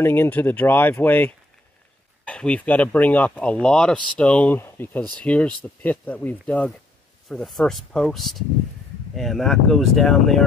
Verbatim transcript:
Turning into the driveway, we've got to bring up a lot of stone because here's the pit that we've dug for the first post, and that goes down there.